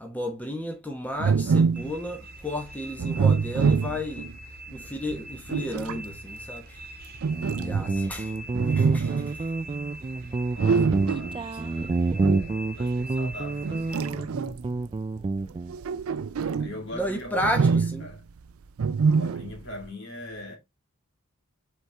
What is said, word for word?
abobrinha, tomate, cebola, corta eles em rodela e vai enfileirando assim, sabe? E assim. Tá. Eu gosto Não, e prático, assim. Abobrinha pra mim é